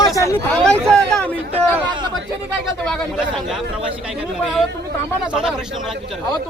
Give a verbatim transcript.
प्रवासी काय करणार तुम्ही थांबा ना. प्रश्न मला विचारा.